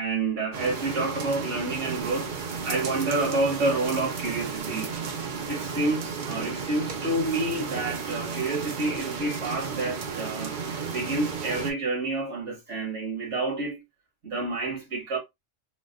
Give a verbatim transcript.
And uh, as we talk about learning and growth, I wonder about the role of curiosity. It seems, uh, it seems to me that uh, curiosity is the path that uh, begins every journey of understanding. Without it, the minds become